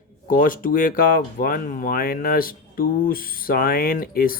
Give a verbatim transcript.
cos two ए का one minus two sign